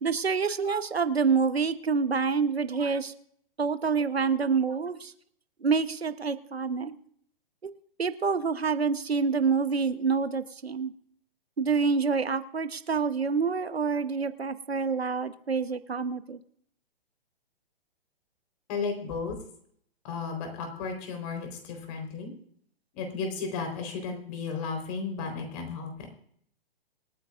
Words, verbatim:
The seriousness of the movie combined with his totally random moves makes it iconic. People who haven't seen the movie know that scene. Do you enjoy awkward style humor or do you prefer loud, crazy comedy? I like both, uh, but awkward humor hits differently. It gives you that I shouldn't be laughing, but I can't help it.